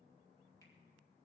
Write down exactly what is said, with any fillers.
(no speech)